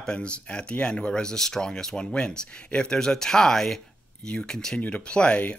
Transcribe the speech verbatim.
happens at the end. Whoever has the strongest one wins. If there's a tie, you continue to play